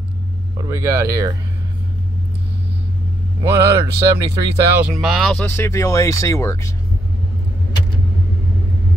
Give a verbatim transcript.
What do we got here? one hundred seventy-three thousand miles. Let's see if the old A C works.